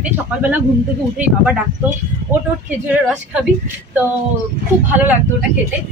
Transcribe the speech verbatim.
সকালবেলা ঘুম থেকে উঠেই বাবা ডাকতো ওট ওট খেজুরের রস খাবি, তো খুব ভালো লাগতো ওটা খেতে।